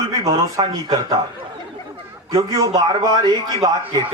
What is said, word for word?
भी भरोसा नहीं करता, क्योंकि वो बार बार एक ही बात कहते